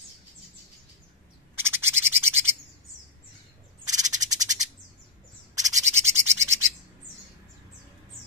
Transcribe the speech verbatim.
(no speech)